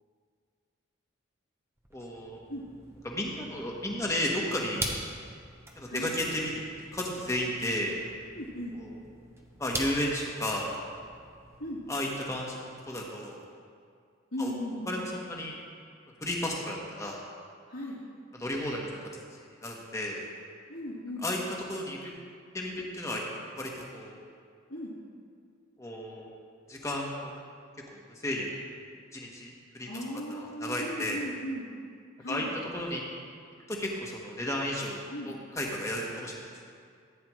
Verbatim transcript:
こう、なんかみんなのみんなでどっかになんか出かけて、家族全員で、こう、まあ、遊園地とか、ああいった感じのとこだと、まあ、お金もそんなにフリーパスとかだったら、まあ、乗り放題とか全然なるので、なんかああいったところに行ってみるっていうのは、割とこう、こう、時間結構無制限、いちにちフリーパスとかだったら長いので、なんかああいったところに行くと結構その値段以上の対価がやれるかもしれないですね。